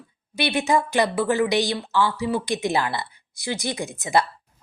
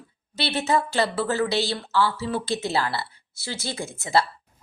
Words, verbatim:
വിവിധ ക്ലബ്ബുകളുടെയും ആഭിമുഖ്യത്തിലാണ് ശുചീകരിച്ചത്.